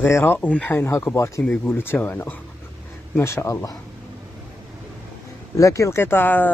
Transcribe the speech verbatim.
غيرها ومحاينها كبار كما يقولوا تاوانا ما شاء الله. لكن القطع